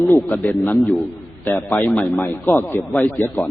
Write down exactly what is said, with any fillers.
ลูกกระเด็นนั้นอยู่แต่ไปใหม่ๆก็เก็บไว้เสียก่อน